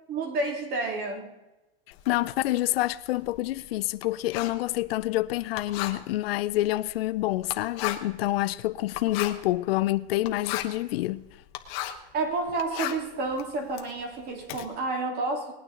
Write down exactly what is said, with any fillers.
Mudei de ideia. Não, pra ser justo, eu acho que foi um pouco difícil, porque eu não gostei tanto de Oppenheimer, mas ele é um filme bom, sabe? Então acho que eu confundi um pouco, eu aumentei mais do que devia. É porque a substância também, eu fiquei tipo, ah, eu gosto